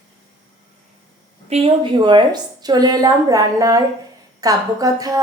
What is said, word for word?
প্রিয় ভিউয়ার্স, চলে এলাম রান্নার কাব্যকথা